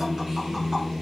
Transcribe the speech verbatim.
(no speech)